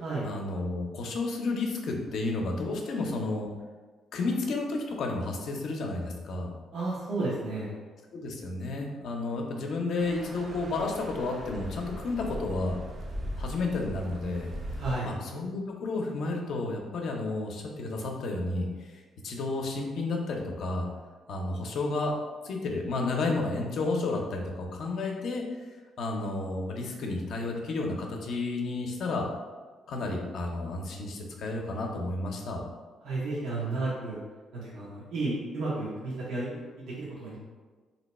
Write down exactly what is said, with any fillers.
あはい。の、故障するリスクっていうのがどうしてもその、組み付けの時とかにも発生するじゃないですか。ああ、そうですね。そうですよね。あの、やっぱ自分で一度こうばらしたことはあっても、ちゃんと組んだことは初めてになるので、あ、はい。そういうところを踏まえると、やっぱりあの、おっしゃってくださったように、一度新品だったりとか、あの、保証がついてる、まあ、長いもの延長保証だったりとかを考えて、あの、リスクに対応できるような形にしたら、かなりあの、安心して使えるかなと思いました。はい、ぜひあの、長く、なんていうか、あの、いい、うまく組み立てがいできることを